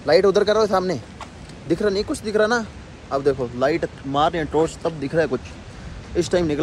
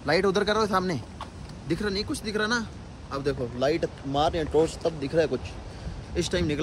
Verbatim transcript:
Light उधर करो सामने, दिख रहा नहीं कुछ दिख रहा ना। अब देखो लाइट मार रहे हैं टॉर्च तब दिख रहा है कुछ। इस टाइम निकल